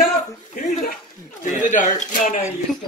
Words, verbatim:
Here's the dart. No, no, you